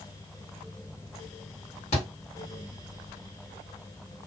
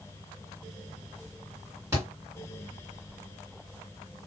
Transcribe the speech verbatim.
(no speech)